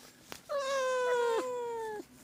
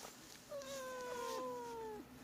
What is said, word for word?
(no speech)